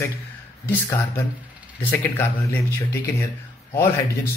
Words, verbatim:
This carbon, the second carbon, which you have taken here, all hydrogens